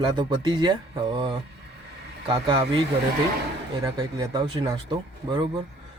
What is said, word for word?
પેલા તો પતી ગયા. હવે કાકા આવી ઘરેથી એના કંઈક લેતા આવશે નાસ્તો, બરાબર.